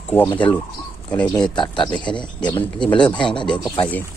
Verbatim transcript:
กลัวมันจะหลุดก็เลยไม่ตัดตัดไปแค่นี้เดี๋ยวมันนี่มันเริ่มแห้งแล้วเดี๋ยวก็ไปเอง